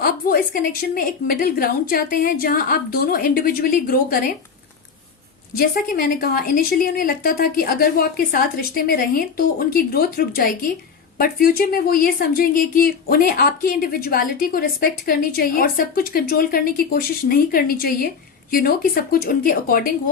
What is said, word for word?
अब वो इस कनेक्शन में एक मिडिल ग्राउंड चाहते हैं जहां आप दोनों इंडिविजुअली ग्रो करें। जैसा कि मैंने कहा, इनिशियली उन्हें लगता था कि अगर वो आपके साथ रिश्ते में रहें तो उनकी ग्रोथ रुक जाएगी, बट फ्यूचर में वो ये समझेंगे कि उन्हें आपकी इंडिविजुअलिटी को रिस्पेक्ट करनी चाहिए और सब कुछ कंट्रोल करने की कोशिश नहीं करनी चाहिए, यू नो कि सब कुछ उनके अकॉर्डिंग हो।